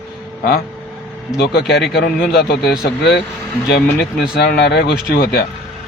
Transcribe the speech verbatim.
हां लोक कॅरी करून घेऊन जात होते. सगळे जमिनीत मिसळणाऱ्या गोष्टी होत्या.